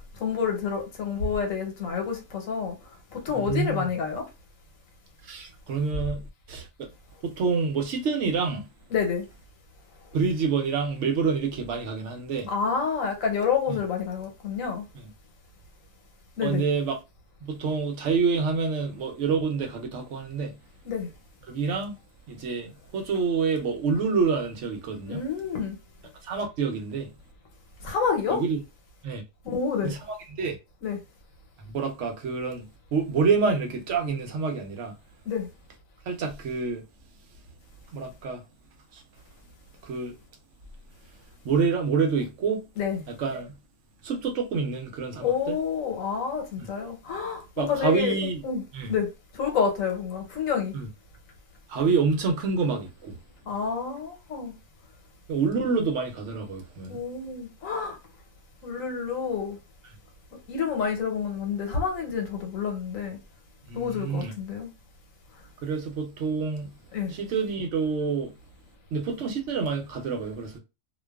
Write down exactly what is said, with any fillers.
정보를 들어, 정보에 대해서 좀 알고 싶어서 보통 어디를 음. 많이 가요? 그러면 보통 뭐 시드니랑 네네. 브리즈번이랑 멜버른 이렇게 많이 가긴 하는데 아 약간 여러 곳을 음. 많이 가거든요. 음. 네네. 근데 막 보통 자유여행 하면은 뭐 여러 군데 가기도 하고 하는데 네. 여기랑 이제 호주에 뭐 울룰루라는 지역이 있거든요. 음. 약간 사막 지역인데 사막이요? 여기도 네. 오, 네. 사막인데 네. 뭐랄까 그런 모, 모래만 이렇게 쫙 있는 사막이 아니라 네. 살짝 그 뭐랄까 그 모래랑 모래도 있고 네. 약간 숲도 조금 있는 그런 사막들. 오, 아 진짜요? 막 바위. 어, 네. 네, 좋을 것 같아요 뭔가 풍경이. 응. 바위 엄청 큰 거 막 있고. 아. 울룰루도 많이 가더라고요 보면. 오. 울룰루. 이름은 많이 들어본 건 맞는데 사막인지는 저도 몰랐는데 너무 음. 좋을 것 같은데요. 그래서 보통 네. 시드니로 근데 보통 시드니를 많이 가더라고요. 그래서